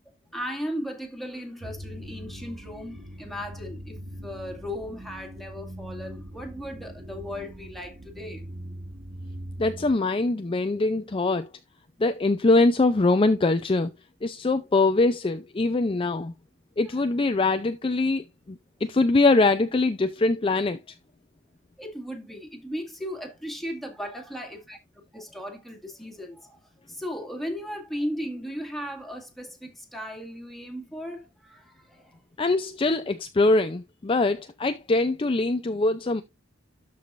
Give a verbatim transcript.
I am particularly interested in ancient Rome. Imagine if uh, Rome had never fallen, what would the world be like today? That's a mind bending thought. The influence of Roman culture is so pervasive even now. It would be radically it would be a radically different planet. It would be. It makes you appreciate the butterfly effect of historical decisions. So, when you are painting, do you have a specific style you aim for? I'm still exploring, but I tend to lean towards a